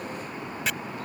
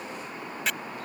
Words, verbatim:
(no speech)